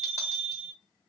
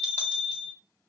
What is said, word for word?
(no speech)